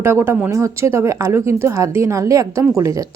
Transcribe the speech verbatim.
গোটা গোটা মনে হচ্ছে, তবে আলু কিন্তু হাত দিয়ে নাড়লে একদম গলে যাচ্ছে।